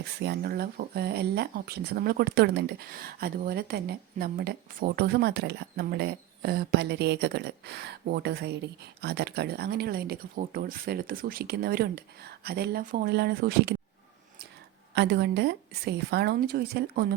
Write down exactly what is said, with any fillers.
Tax ചെയ്യാനുള്ള എല്ലാ ഓപ്ഷൻസും നമ്മൾ കൊടുത്തു വിടുന്നുണ്ട്. അതുപോലെ തന്നെ നമ്മുടെ ഫോട്ടോസ് മാത്രമല്ല, നമ്മുടെ പല രേഖകൾ, voters I D, Aadhaar card, അങ്ങനെയുള്ളതിൻ്റെയൊക്കെ photos എടുത്ത് സൂക്ഷിക്കുന്നവരുണ്ട്. അതെല്ലാം ഫോണിലാണ് സൂക്ഷിക്കുന്നത്. അതുകൊണ്ട് സേഫാണോ എന്ന് ചോദിച്ചാൽ ഒന്നും